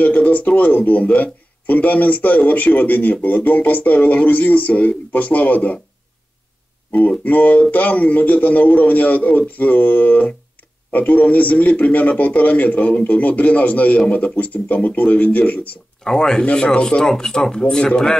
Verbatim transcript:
Я когда строил дом, да, фундамент ставил, вообще воды не было. Дом поставил, огрузился, пошла вода. Вот. Но там, ну, где-то на уровне от, э, от уровня земли примерно полтора метра. Ну, дренажная яма, допустим, там вот уровень держится. Ой, примерно все, полтора, стоп, стоп, цепляй.